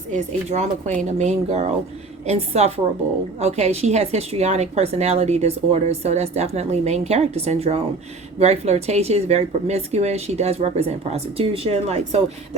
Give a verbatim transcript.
is a drama queen, a mean girl, insufferable. Okay, she has histrionic personality disorder, so that's definitely main character syndrome. Very flirtatious, very promiscuous. She does represent prostitution, like, so